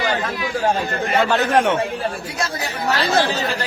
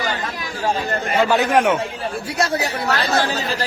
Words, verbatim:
বাড়ি কোন